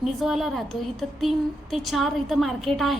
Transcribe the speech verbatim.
निजवाला राहतो. इथं तीन ते चार इथं मार्केट आहे.